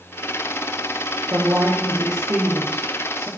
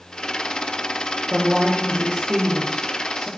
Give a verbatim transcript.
The light was extinguished.